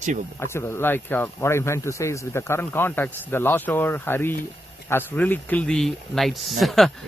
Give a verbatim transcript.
achievable. Achievable. Like uh, what I meant to say is, with the current context, the last over, Hari has really killed the Knights.